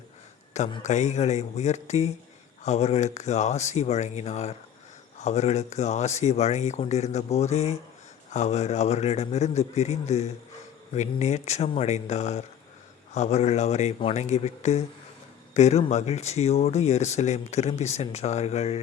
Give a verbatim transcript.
தம் கைகளை உயர்த்தி அவர்களுக்கு ஆசி வழங்கினார். அவர்களுக்கு ஆசி வழங்கி கொண்டிருந்த போதே அவர் அவர்களிடமிருந்து பிரிந்து விண்ணேற்றம் அடைந்தார். அவர்கள் அவரை வணங்கிவிட்டு பெரும் மகிழ்ச்சியோடு எருசலேம் திரும்பி சென்றார்கள்.